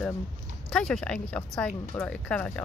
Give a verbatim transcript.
ähm, kann ich euch eigentlich auch zeigen oder ich kann euch auch